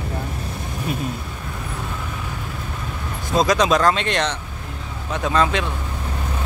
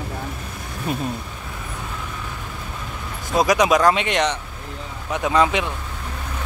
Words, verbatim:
Semoga tambah ramai kayak pada mampir.